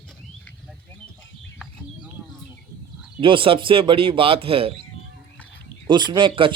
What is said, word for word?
जो सबसे बड़ी बात है उसमें कचरा